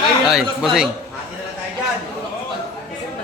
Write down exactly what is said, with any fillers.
Ay, bossing.